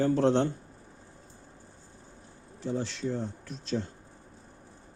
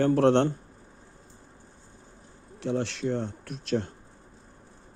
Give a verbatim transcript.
Ben buradan Galaşya Türkçe